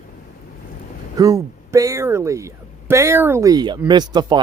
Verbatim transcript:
who barely, barely missed the final.